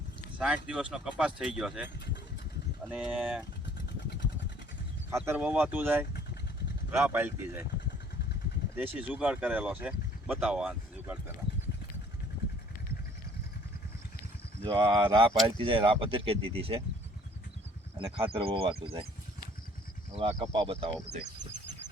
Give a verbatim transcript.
સાઠ દિવસનો કપાસ થઈ ગયો છે અને ખાતર વવાતું જાય, રાહ પાલતી જાય. દેશી જુગાડ કરેલો છે, બતાવો આ જુગાડ પહેલા. જો આ રાહ પાલતી જાય, રાહ પધર કરી દીધી છે અને ખાતર વવાતું જાય. હવે આ કપા બતાવો બધે.